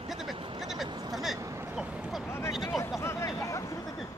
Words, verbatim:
Get the bit, get the bit, fermé. Go, go, get the ball, la fermé, la